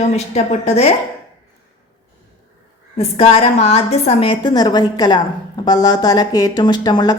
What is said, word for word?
ഏറ്റവും ഇഷ്ടപ്പെട്ടത് നിസ്കാരം ആദ്യ സമയത്ത് നിർവഹിക്കലാണ്. അപ്പോൾ അല്ലാഹു തആലക്ക് ഏറ്റവും ഇഷ്ടമുള്ള